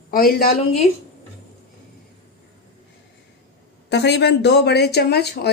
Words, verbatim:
oil डालूंगी, तकरीबन दो बड़े चम्मच ऑयल